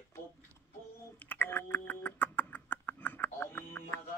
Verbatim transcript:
엄마가